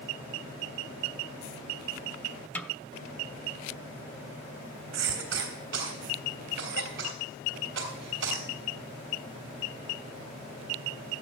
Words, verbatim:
(no speech)